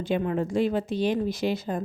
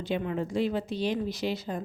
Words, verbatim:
ಪೂಜೆ ಮಾಡಿದ್ಲು. ಇವತ್ತು ಏನು ವಿಶೇಷ